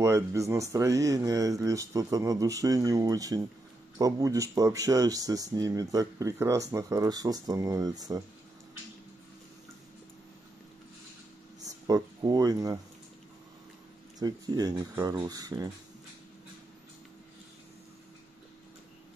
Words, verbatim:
Бывает без настроения или что-то на душе не очень. Побудешь, пообщаешься с ними, так прекрасно, хорошо становится. Спокойно. Такие они хорошие.